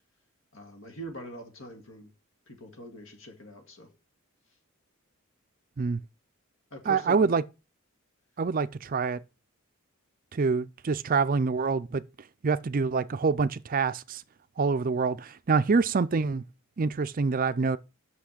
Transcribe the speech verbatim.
Um, I hear about it all the time from people telling me I should check it out. So hmm. I, I, I would like, I would like to try it too, just traveling the world, but you have to do like a whole bunch of tasks all over the world. Now, here's something interesting that I've noticed